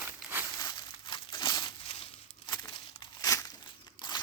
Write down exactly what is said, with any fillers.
(no speech)